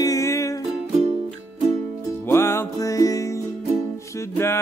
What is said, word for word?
Wild things should die.